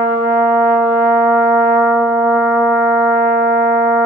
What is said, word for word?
(no speech)